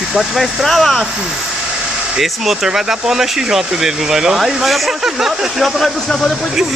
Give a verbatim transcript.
O picote vai estralar, assim. Esse motor vai dar pau na X J dele, não vai não? Vai, vai dar pau na X J. A X J vai buscar só depois de